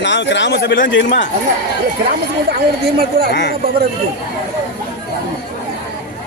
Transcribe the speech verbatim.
நான் கிராம சபையில தான் செய்யணுமா? கிராம சபையில அவங்க தீர்மானம் கூட அதிகமா பவர் இருக்கு.